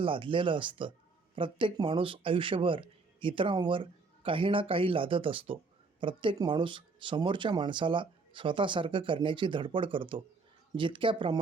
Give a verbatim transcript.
लादलेलं असतं. प्रत्येक माणूस आयुष्यभर इतरांवर काही ना काही लादत असतो. प्रत्येक माणूस समोरच्या माणसाला स्वतःसारखं करण्याची धडपड करतो. जितक्या प्रमाणात